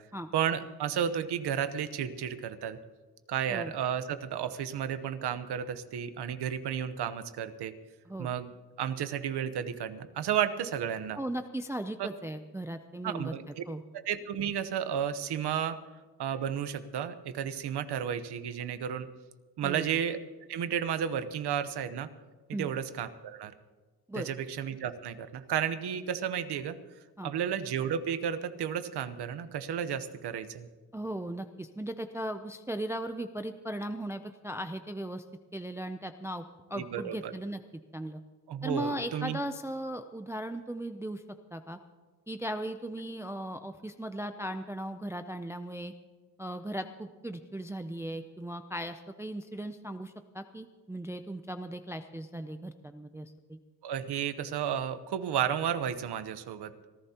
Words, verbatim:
हां. पण असं होतं की घरातले चिड-चिड करतात. "काय यार हो, अ, सतत ऑफिसमध्ये पण काम करत असते आणि घरी पण येऊन कामच करते. हो. मग आमच्यासाठी वेळ कधी काढणार?" असं वाटतं सगळ्यांना. हो, नक्की मग साहजिकच आहे. घरातले हां, मग मेंबर्स आहेत. हो. ह्याच्यामध्ये तुम्ही कसं अ, सीमा अ, बनवू शकता. एखादी सीमा ठरवायची की जेणेकरून मला जे बरोबर. लिमिटेड माझं वर्किंग अवर्स आहेत ना, मी हं. तेवढंच काम करणार. बरं. त्याच्यापेक्षा मी जास्त नाही करणार. कारण की कसं माहिती का, हां. आपल्याला जेवढं पे करतात तेवढंच काम करा ना, कशाला जास्त करायचंय? हो, नक्कीच. म्हणजे त्याच्या शरीरावर विपरीत परिणाम होण्यापेक्षा आहे ते व्यवस्थित केलेलं आणि त्यातनं आउट अगदी आउटपुट बरोबर. घेतलेलं नक्कीच चांगलं. तर हो, मग तुम्ही एखादं असं उदाहरण तुम्ही देऊ शकता का? की त्यावेळी तुम्ही अ, ऑफिसमधला ताणतणाव घरात आणल्यामुळे अ, घरात खूप चिडचिड झाली आहे किंवा काय असं काही इन्सिडेंट सांगू शकता की म्हणजे तुमच्यामध्ये क्लॅशेस झाले घरच्यांमध्ये असं काही? अ, हे कसं अ, खूप वारंवार व्हायचं माझ्यासोबत.